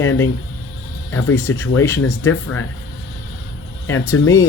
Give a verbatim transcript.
understanding every situation is different. And to me,